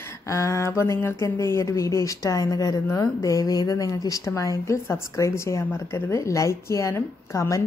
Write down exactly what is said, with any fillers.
അപ്പോൾ നിങ്ങൾക്ക് എൻ്റെ ഈ ഒരു വീഡിയോ ഇഷ്ടമായെന്ന് കരുതുന്നു. ദയവേത് നിങ്ങൾക്ക് ഇഷ്ടമായെങ്കിൽ സബ്സ്ക്രൈബ് ചെയ്യാൻ മറക്കരുത്. ലൈക്ക് ചെയ്യാനും കമൻറ്റ്